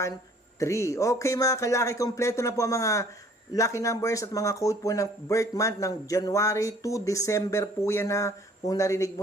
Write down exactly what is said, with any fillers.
three. Okay mga kalaki, kompleto na po mga lucky numbers at mga code po ng birth month ng January to December po yan na kung narinig mo